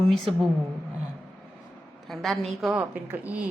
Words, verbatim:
มีสบู่ทางด้านนี้ก็เป็นเก้าอี้